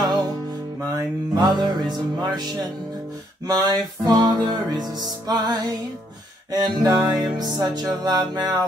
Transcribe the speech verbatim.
My mother is a Martian, my father is a spy, and I am such a loudmouth.